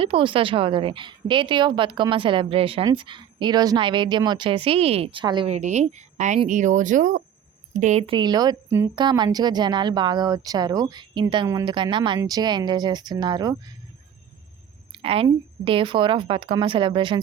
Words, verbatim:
పూస్తారు Chowdary. Day three of Bathukamma celebrations. ఈరోజు నైవేద్యం వచ్చేసి చలివిడి. అండ్ ఈరోజు డే త్రీలో ఇంకా మంచిగా జనాలు బాగా వచ్చారు, ఇంతకు ముందు కన్నా మంచిగా ఎంజాయ్ చేస్తున్నారు. And day four of Bathukamma celebrations